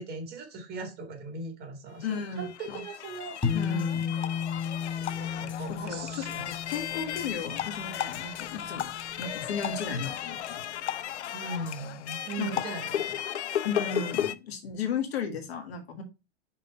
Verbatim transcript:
てんいちずつ増やすとかでもいいからさ、うん、完璧なその、うん、そうそう、ちょっと健康管理を私もね、なんかいつもなんか腑に落ちないな。うん。腑に落ちない。うん。自分一人でさ、なんか